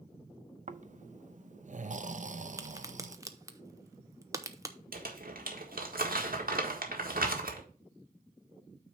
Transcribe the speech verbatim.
(no speech)